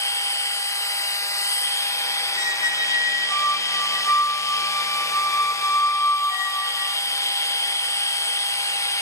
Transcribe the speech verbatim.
(no speech)